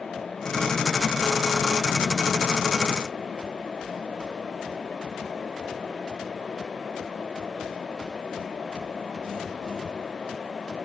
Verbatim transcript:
(no speech)